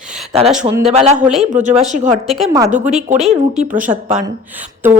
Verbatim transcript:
তারা সন্ধেবেলা হলেই ব্রজবাসী ঘর থেকে মাদুগুড়ি করেই রুটি প্রসাদ পান। তো